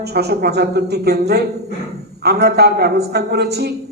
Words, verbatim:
ছশো পঁচাত্তরটি কেন্দ্রে আমরা তার ব্যবস্থা করেছি।